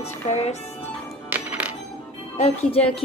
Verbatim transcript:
First. Okie dokie.